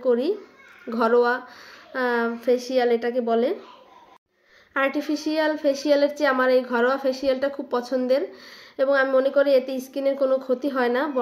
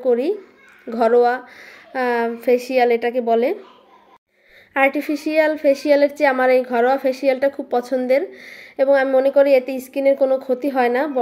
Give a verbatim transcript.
করি ঘরোয়া ফেসিয়াল এটাকে বলে। আর্টিফিশিয়াল ফেসিয়ালের চেয়ে আমার এই ঘরোয়া ফেসিয়ালটা খুব পছন্দের এবং আমি মনে করি এতে স্কিনের কোনো ক্ষতি হয় না।